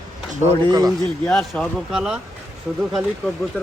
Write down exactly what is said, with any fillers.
body engine gear সব কালা, শুধু খালি কবুতর